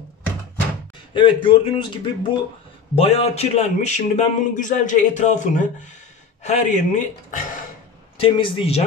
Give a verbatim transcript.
Evet, gördüğünüz gibi bu bayağı kirlenmiş. Şimdi ben bunun güzelce etrafını, her yerini temizleyeceğim.